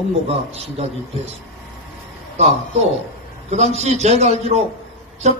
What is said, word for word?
업무가 시작이 됐습니다. 또 그 당시 제가 알기로 적